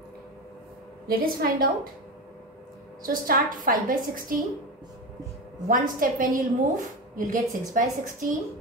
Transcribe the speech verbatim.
Let us find out. So start five by sixteen. One step when you'll move, you'll get six by sixteen.